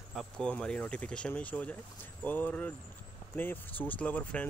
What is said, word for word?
आपको हमारी नोटिफिकेशन में शो हो जाए। और अपने शूज़ लवर फ्रेंड्स